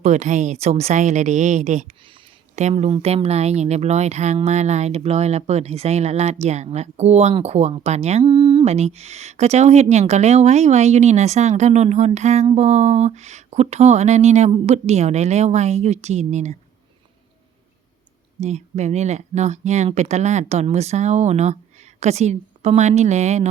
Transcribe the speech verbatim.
เปิดให้สมไส้เลยเด้เด้แต้มลุงแต้มลายอย่างเรียบร้อยทางมาลายเรียบร้อยแล้วเปิดให้ใส่ละลาดอย่างละกวางขวางปานยังบัดนี้ก็เจ้าเฮ็ดหยังก็แล้วไว้ไว้อยู่นี่นะสร้างถนนหนทางบ่ขุดท่ออันนั้นนี่นะบึดเดียวได้แล้วไว้อยู่จีนนี่นะนี่แบบนี้แหละเนาะย่างเป็นตลาดตอนมื้อเช้าเนาะก็สิประมาณนี้แหละเนาะ